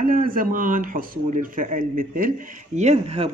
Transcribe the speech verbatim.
على زمان حصول الفعل، مثل يذهب